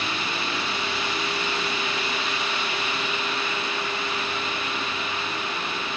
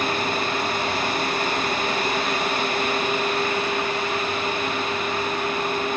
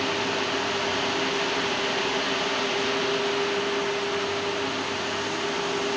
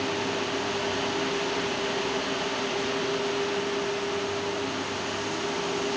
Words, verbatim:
(no speech)